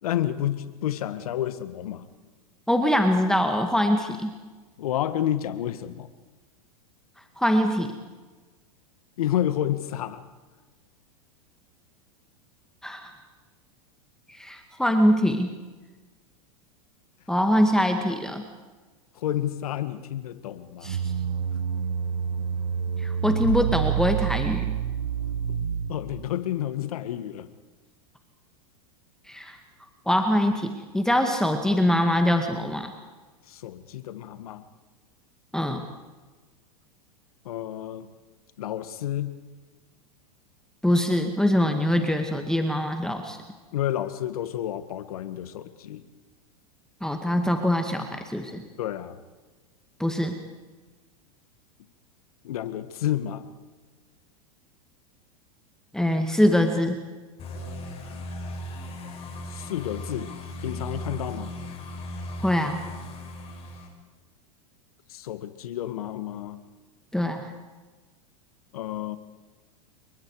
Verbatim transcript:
那你不不想一下为什么吗？我不想知道了，换一题。我要跟你讲为什么。换一题。因为婚纱。换一题。我要换下一题了。婚纱你听得懂吗？我听不懂，我不会台语。哦，你都听懂是台语了。我要换一题，你知道手机的妈妈叫什么吗？手机的妈妈，嗯，呃，老师。不是，为什么你会觉得手机的妈妈是老师？因为老师都说我要保管你的手机。哦，他照顾他小孩是不是？对啊。不是。两个字吗？哎，四个字。四个字，平常会看到吗？会啊。手机的妈妈。对啊。呃，